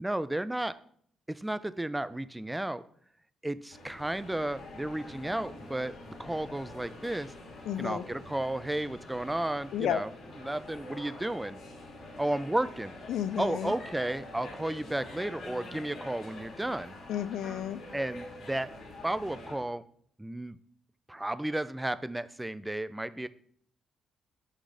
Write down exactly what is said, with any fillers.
No, they're not it's not that they're not reaching out, it's kinda they're reaching out, but the call goes like this, you know, I'll Mhm. get a call, "Hey, what's going on?" You Yep. know, "Nothing, what are you doing?" "Oh, I'm working." "Oh, Mhm. okay, I'll call you back later or give me a call when you're done." Mhm. And that follow-up call, mm, probably doesn't happen that same day, it might be